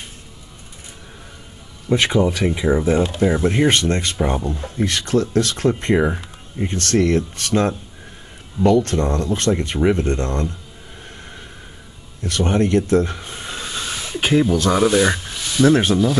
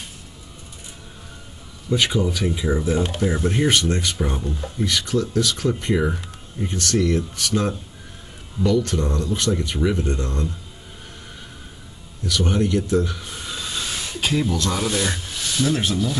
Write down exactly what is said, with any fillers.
What you call it, taking care of that up there. But here's the next problem. These clip, this clip here, you can see it's not bolted on. It looks like it's riveted on. And so how do you get the cables out of there? And then there's another